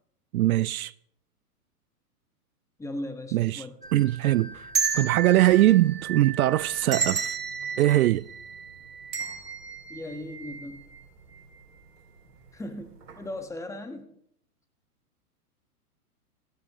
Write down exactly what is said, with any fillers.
ماشي. يلا يا باشا ماشي. ودي. حلو. طب حاجة ليها ايد وما بتعرفش تسقف، ايه هي؟ ليها ايه جدا؟ ايه ده قصيرة يعني؟